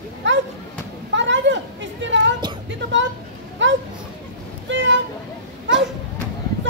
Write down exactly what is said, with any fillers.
Out! Parada! Istirahat! Di tempat! Out! Siap! Out!